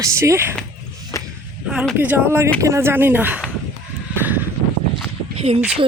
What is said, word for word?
আসছি, আর কি যাওয়া লাগে কিনা জানি না। হিংসু